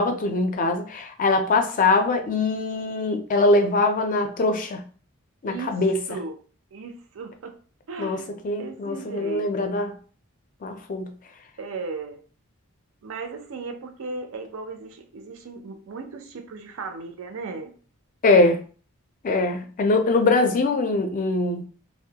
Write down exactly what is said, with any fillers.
tudo em casa, aí ela passava e ela levava na trouxa, na cabeça. Isso, isso. Nossa, que, Desse nossa, eu vou lembrar jeito. da, lá fundo. É. Mas assim, é porque é igual existe, existem muitos tipos de família, né? É, é. É no, no Brasil, em, em